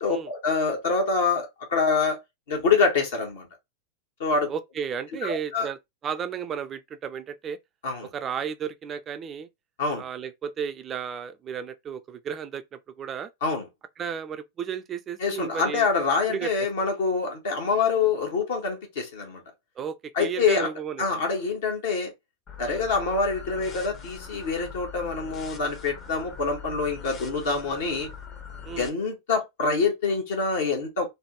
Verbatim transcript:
So, హ్మ్. ఆహ్, తర్వాత అక్కడ ఇంక గుడి కట్టేసారన్నమాట. సో, వాడు ఓకే. అంటే చ సాధారణంగా మనం వింటుంటాం. ఏంటంటే అవును. ఒక రాయి దొరికినా కానీ అవును. ఆహ్, లేకపోతే ఇలా మీరన్నట్టు ఒక విగ్రహం దొరికినప్పుడు కూడా అవును. అక్కడ మరి పూజలు చేసేసి చేసుంట. మరి అంటే ఆడ గుడి రాయంటే కట్టేస్తారు. మనకు అంటే అమ్మవారు రూపం కనిపించేసిందన్నమాట. ఓకే. అయితే క్లియర్‌గా అక్ రూపం ఆ! అనేది. ఆడ ఏంటంటే సరే గదా! అమ్మవారి విగ్రహమే కదా! తీసి వేరే చోట మనము దాన్ని పెడదాము. పొలం పనిలో ఇంకా దున్నుదాము అని హ్మ్. ఎంత ప్రయత్నించినా ఎంత